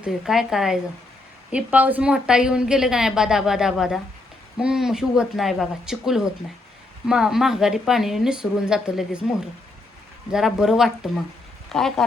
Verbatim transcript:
काय करायचं, हे पाऊस मोठा येऊन गेले का नाही बादा बादा बादा, मग शिव होत नाही बघा, चिकुल होत नाही, मा महागारी पाणी निसरून जातं लगेच मोहर, जरा बरं वाटतं. मग काय